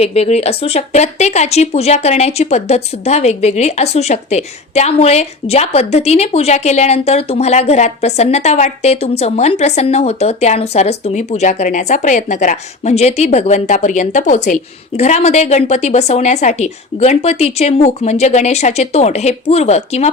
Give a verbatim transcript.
वेगवेगळी असू शकते, प्रत्येकाची पूजा करण्याची पद्धत सुद्धा वेगवेगळी असू शकते। त्यामुळे ज्या पद्धतीने पूजा केल्यानंतर तुम्हाला घरात प्रसन्नता वाटते, तुमचं मन प्रसन्न होतं, त्यानुसारच तुम्ही पूजा करण्याचा प्रयत्न करा, म्हणजे ती भगवंतापर्यंत पोहोचेल। घरामध्ये गणपती बसवण्यासाठी गणपतीचे मुख म्हणजे गणेशाचे तोंड हे पूर्व किंवा